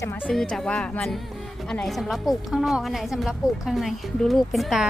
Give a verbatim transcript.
จะมาซื้อจ้ะว่ามันอันไหนสำหรับปลูกข้างนอกอันไหนสำหรับปลูกข้างในดูลูกเป็นตา